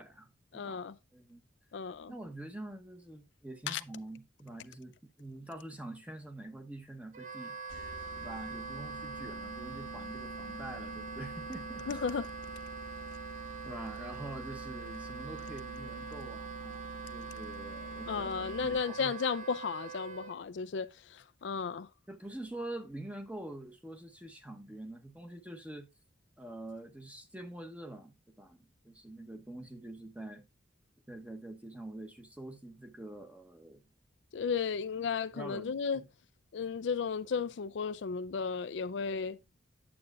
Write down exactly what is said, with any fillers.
嗯嗯，那我觉得这样就是也挺好，对吧？就是你到时候想圈成哪块地圈哪块地，对吧？也不用去卷了，不用去还这个房贷了，对不对？对吧？然后就是什么都可以零元购啊，就是呃，那那这样这样不好啊，这样不好啊，就是，嗯那不是说零元购说是去抢别人的，这东西就是，呃，就是世界末日了，对吧？就是那个东西就是在在在在街上，我得去搜集这个呃，就是应该可要的，能就是，嗯，这种政府或者什么的也会。